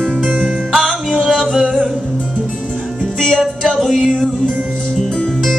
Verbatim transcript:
I'm your lover, the F W's